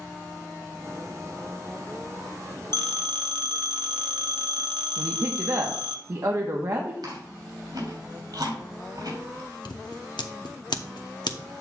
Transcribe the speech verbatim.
When he picked it up, he uttered a rather